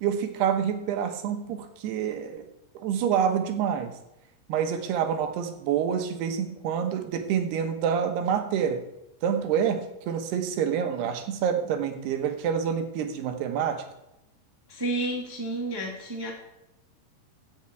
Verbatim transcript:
eu ficava em recuperação porque eu zoava demais. Mas eu tirava notas boas de vez em quando, dependendo da, da matéria. Tanto é que eu não sei se você lembra, acho que nessa época também teve aquelas Olimpíadas de Matemática. Sim, tinha, tinha